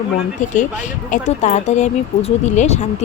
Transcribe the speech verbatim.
মন থেকে এত তাড়াতাড়ি আমি পুজো দিলে শান্তি